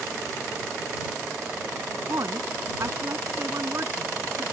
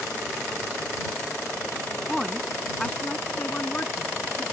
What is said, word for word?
Or, I feel like they weren't working.